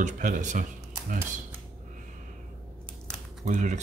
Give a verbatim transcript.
Pet it, so nice. Wizard